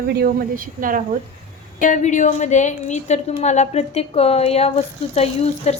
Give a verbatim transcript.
व्हिडिओमध्ये शिकणार आहोत. या व्हिडिओमध्ये मी तर तुम्हाला प्रत्येक या वस्तूचा यूज तर